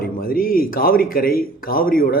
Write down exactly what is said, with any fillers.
மாதிரி காவிரிக்கரை காவிரியோட